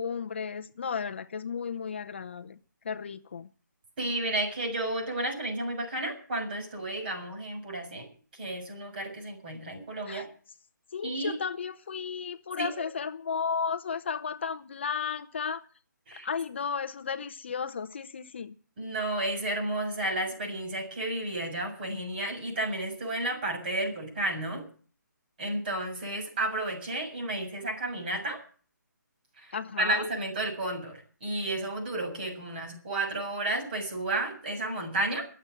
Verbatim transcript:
cumbres. No, de verdad que es muy, muy agradable. Qué rico. Sí, mira que yo tuve una experiencia muy bacana cuando estuve, digamos, en Puracé, que es un lugar que se encuentra en Colombia. Sí, yo Y también fui, puras, sí, es hermoso, esa agua tan blanca. Ay, no, eso es delicioso. Sí, sí, sí. no, es hermosa, la experiencia que viví allá fue genial y también estuve en la parte del volcán, ¿no? Entonces aproveché y me hice esa caminata para el Ajá. avistamiento del cóndor. Y eso duró que como unas cuatro horas, pues suba esa montaña